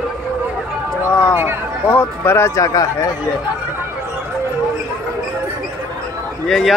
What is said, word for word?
वाह, बहुत बड़ा जगह है ये ये